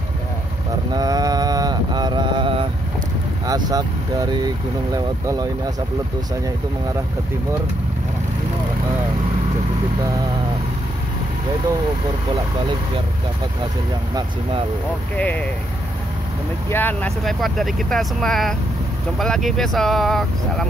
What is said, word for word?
ya, karena arah asap dari Gunung Lewotolo ini, asap letusannya itu mengarah ke timur, arah ke timur. Uh, jadi kita yaitu ukur bolak-balik biar dapat hasil yang maksimal. Oke, demikian hasil report dari kita semua. Jumpa lagi besok. Salam.